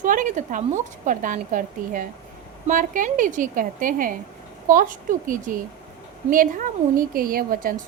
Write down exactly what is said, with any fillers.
स्वर्ग तथा मोक्ष प्रदान करती है। मार्कंडेय जी कहते हैं, कौष्टुकी जी, मेधा मुनि के ये वचन